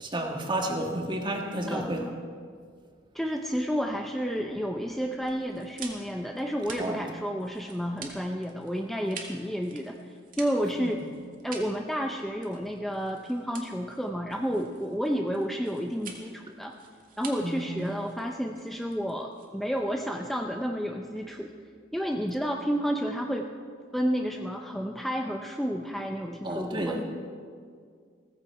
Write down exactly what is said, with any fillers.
想发起个回归派，大家会吗？就是其实我还是有一些专业的训练的，但是我也不敢说我是什么很专业的，我应该也挺业余的，因为我去，哎，我们大学有那个乒乓球课嘛，然后我我以为我是有一定基础的，然后我去学了，我发现其实我没有我想象的那么有基础，因为你知道乒乓球它会分那个什么横拍和竖拍，你有听说过吗？